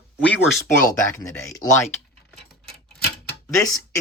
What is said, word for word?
we were spoiled back in the day. Like, this